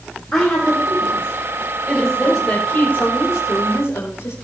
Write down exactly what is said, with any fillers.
I have the reference. It is just that he is so used to his own system.